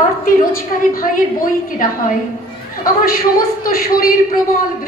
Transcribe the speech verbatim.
আরতি রোজকারে ভাইয়ের বই কেনা হয়। আমার সমস্ত শরীর প্রবল